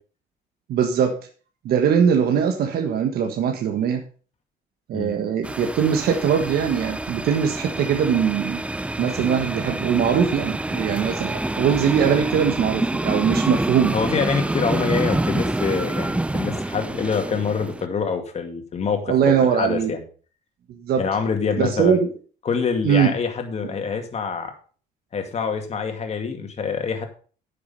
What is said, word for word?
بالضبط، ده غير إن الأغنية أصلًا حلوة، يعني أنت لو سمعت الأغنية إمم. آآ هي بتلمس حتّة برضه يعني بتلمس حتّة كده من مثلًا واحد بيحب ومعروف يعني، يعني مثلًا ويجز ليه أغاني كتيرة مش معروفة أو مش مفهومة. هو في أغاني كتير عمومًا يعني ما بتلمس يعني بتمس حد إلا لو كان مَر بالتجربة أو في ال في الموقف الله أو في ينوّر الحدث عليك، يعني. يعني بالضبط، عمرو دياب بس هو مثلًا ال كل ال يعني إمم. أي حد هي هيسمع هيسمعه ويسمع أي حاجة ليه مش ه أي حد